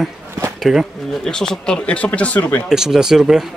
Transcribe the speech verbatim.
ठीक है, एक सौ सत्तर एक सौ पचासी रुपये एक सौ पचासी रुपये